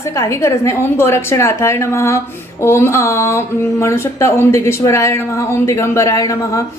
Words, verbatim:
असं काही गरज नाही. ओम गोरक्षनाथाय नमः, ओम म्हणू शकता ओम दिगेश्वराय नमः, ओम दिगंबराय नमः,